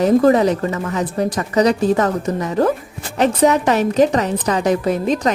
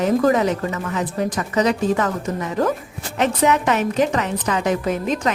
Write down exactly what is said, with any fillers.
Time కూడా లేకుండా మా హస్బెండ్ చక్కగా టీ తాగుతున్నారు. ఎగ్జాక్ట్ టైంకే ట్రైన్ స్టార్ట్ అయిపోయింది.